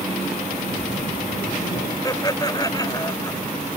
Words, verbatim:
(no speech)